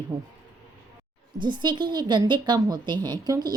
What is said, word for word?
हूँ, जिससे कि ये गंदे कम होते हैं। क्योंकि